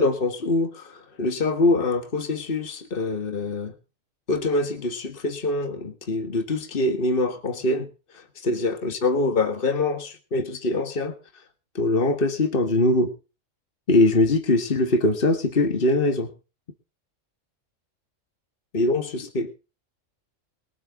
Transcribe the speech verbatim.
Dans le sens où le cerveau a un processus, heu, automatique de suppression des de tout ce qui est mémoire ancienne. C'est-à-dire, le cerveau va vraiment supprimer tout ce qui est ancien pour le remplacer par du nouveau et je me dis que s'il le fait comme ça, c'est qu'il y a une raison. Mais bon, ce serait